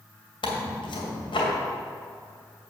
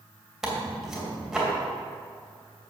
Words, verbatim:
(no speech)